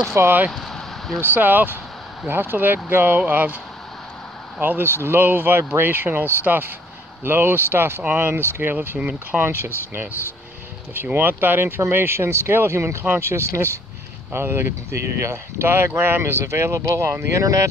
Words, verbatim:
yourself, you have to let go of all this low vibrational stuff, low stuff on the scale of human consciousness. If you want that information, scale of human consciousness, uh, the, the uh, diagram is available on the internet.